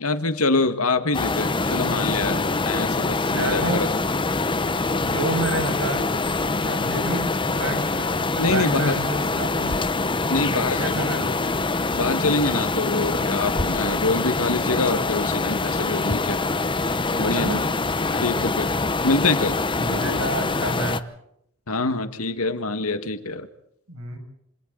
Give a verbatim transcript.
यार फिर चलो, आप ही जीते, चलो मान लिया यार, मैं यार ऐसा वो करो। वो मेरे घर का लेकिन बैग नहीं नहीं, बैग मेरा बाहर, दोस्त है। नहीं बाहर क्या करना है? बाहर चलेंगे ना तो फिर आप रूम भी खा लीजिएगा और फिर उसी टाइम पैसे दे देंगे, क्या बढ़िया ना। ठीक है फिर मिलते हैं कल। मुझे करना है, मेरा बैग। हाँ हाँ ठीक है, मान लिया, ठीक है। हम्म।